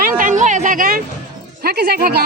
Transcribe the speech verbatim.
টানলো এ জায়গা ফাঁকে যায় খাগা